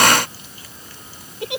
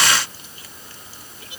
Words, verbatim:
(no speech)